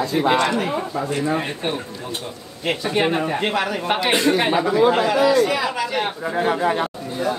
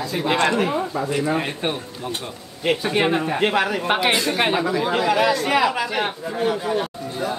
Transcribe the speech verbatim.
Pak Zainal. Itu, monggo. Nggih, sekian aja. Pakai itu kayaknya. Siap, siap.